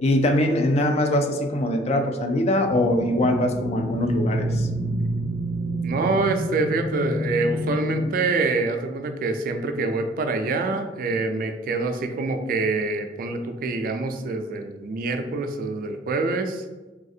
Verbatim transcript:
Y también nada más vas así como de entrada por salida o igual vas como a algunos lugares. No, este, fíjate, eh, usualmente, haz de cuenta que siempre que voy para allá, eh, me quedo así como que, ponle tú que llegamos desde el miércoles o desde el jueves.